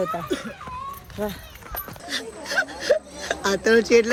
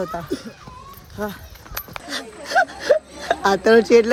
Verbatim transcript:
होता. आतळची